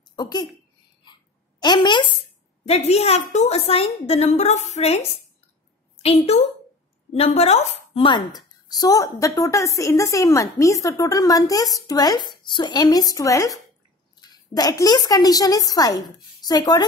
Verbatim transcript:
Okay. M is that we have to assign the number of friends into number of month. So the total in the same month means the total month is twelve. So M is twelve. The at least condition is five. So according